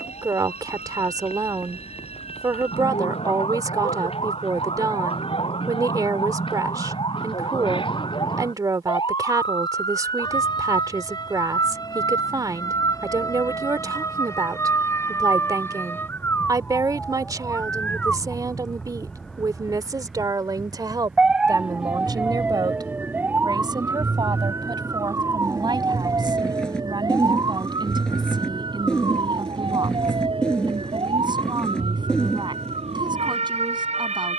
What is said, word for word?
girl kept house alone, for her brother always got up before the dawn, when the air was fresh and cool, and drove out the cattle to the sweetest patches of grass he could find. "I don't know what you are talking about," replied Thanking. "I buried my child under the sand on the beach, with Missus Darling to help them in launching their boat. Grace and her father put forth from the lighthouse, running their boat into the sea in the lee of the rocks, and pulling strongly for the wreck. His courtiers about